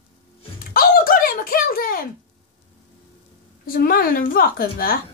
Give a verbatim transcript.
Oh, I got him! I killed him! There's a man on a rock over there.